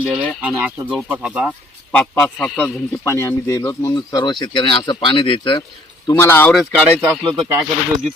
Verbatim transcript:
दिले आणि असं जवळपास आता पाच पाच सात सात घंटे पाणी आम्ही दिलोत. म्हणून सर्व शेतकऱ्यांनी असं पाणी द्यायचं. तुम्हाला ॲव्हरेज काढायचं असलं तर काय करायचं, जिथं